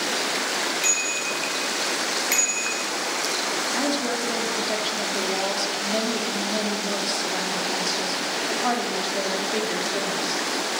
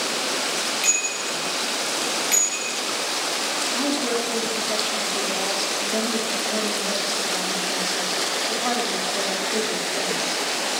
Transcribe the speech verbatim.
I work for the protection of the walls, many and many myths about my castle, a part of which there are bigger things.